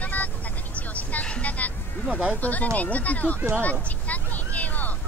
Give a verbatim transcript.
今大体その思いっきり蹴ってないよ。